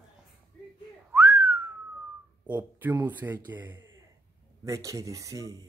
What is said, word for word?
Optimus Ege ve kedisi.